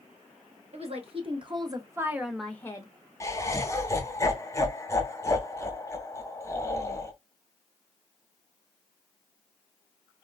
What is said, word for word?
It was like heaping coals of fire on my head.